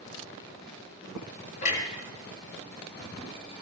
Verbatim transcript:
(no speech)